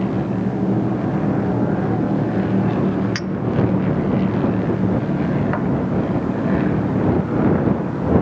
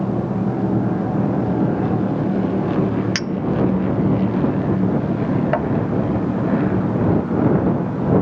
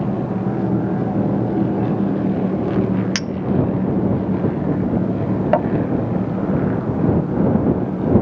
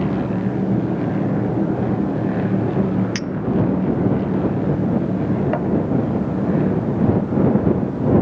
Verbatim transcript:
(no speech)